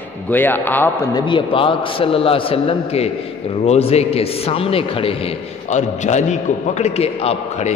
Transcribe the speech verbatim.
गोया आप नबी पाक सल्लल्लाहु अलैहि वसल्लम के रोज़े के सामने खड़े हैं और जाली को पकड़ के आप खड़े